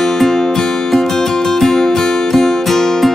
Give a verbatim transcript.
(no speech)